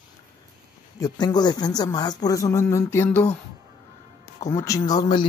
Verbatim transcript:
Yo tengo defensa más, por eso no, no entiendo cómo chingados me